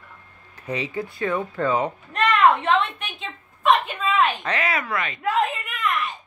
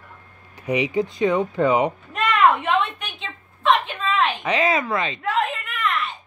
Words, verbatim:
Take a chill pill. No, you always think you're fucking right. I am right. No, you're not.